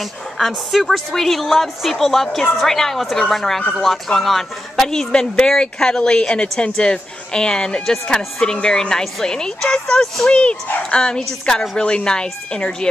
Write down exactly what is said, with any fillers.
Um, super sweet. He loves people, love kisses. Right now he wants to go run around because a lot's going on. But he's been very cuddly and attentive and just kind of sitting very nicely. And he's just so sweet. Um, he's just got a really nice energy